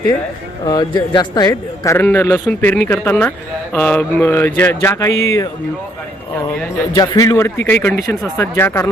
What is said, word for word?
ते जास्त आहेत, कारण लसूण पेरणी करताना ज्या ज्या काही ज्या फील्डवरती काही कंडिशन्स असतात, ज्या कारण